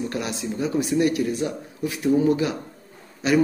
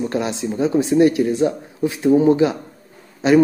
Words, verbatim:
mukarasimbuka ariko misenekereza ufite ubumuga